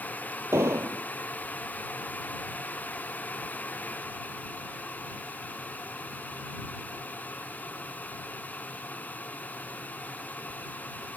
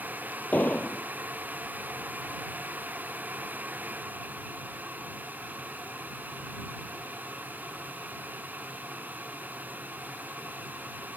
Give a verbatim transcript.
(no speech)